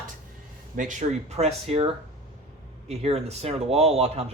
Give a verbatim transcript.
Make sure you press here, here in the center of the wall. A lot of times